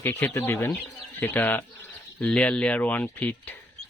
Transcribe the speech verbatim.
কে খেতে দেবেন সেটা লেয়ার লেয়ার ওয়ান ফিট